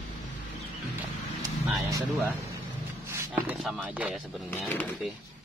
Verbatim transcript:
Nah yang kedua, hampir sama aja ya sebenarnya, nanti